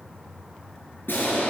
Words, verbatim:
(no speech)